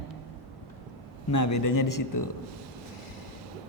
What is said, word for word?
Nah bedanya di situ.